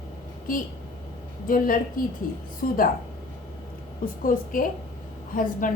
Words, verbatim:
कि जो लड़की थी सुधा, उसको उसके हस्बैंड